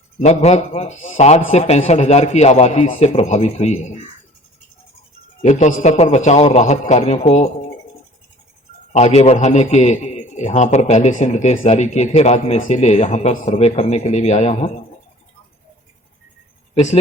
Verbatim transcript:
लगभग साठ से पैंसठ हजार की आबादी इससे प्रभावित हुई है। युद्ध स्तर पर बचाव और राहत कार्यों को आगे बढ़ाने के यहाँ पर पहले से निर्देश जारी किए थे। राज्य में इसीलिए यहाँ पर सर्वे करने के लिए भी आया हूँ। पिछले